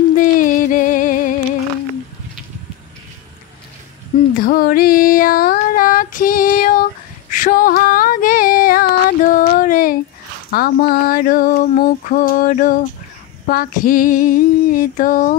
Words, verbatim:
ধরিয়া রাখিও সোহাগে আদরে আমারও মুখর পাখি তো।